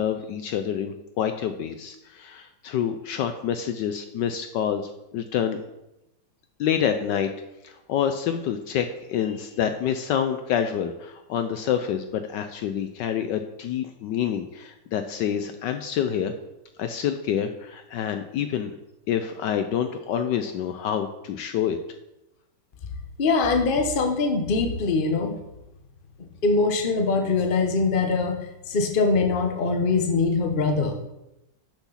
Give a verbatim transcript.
love each other in quieter ways through short messages, missed calls, returned late at night, or simple check ins that may sound casual on the surface but actually carry a deep meaning that says, I'm still here, I still care, and even if I don't always know how to show it. Yeah, and there's something deeply, you know, emotional about realizing that a sister may not always need her brother.